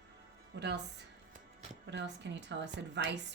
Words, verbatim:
What else? What else can you tell us? Advice